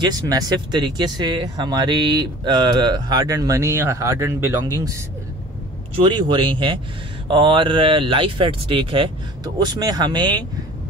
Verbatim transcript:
जिस मैसिव तरीके से हमारी hard and money hard and belongings चोरी हो रही हैं और लाइफ एट स्टेक है, तो उसमें हमें